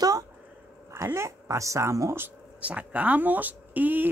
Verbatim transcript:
esto, ¿vale? Pasamos, sacamos y